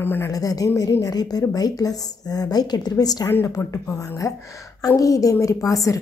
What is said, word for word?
ரொம்ப நல்லது. அதேமாரி நிறைய பேர் பைக்கில் பைக் எடுத்துகிட்டு போய் ஸ்டாண்டில் போட்டு போவாங்க. அங்கேயும் இதேமாரி பாஸ் இருக்குது.